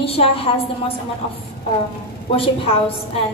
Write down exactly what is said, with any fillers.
Asia has the most amount of um, worship house, and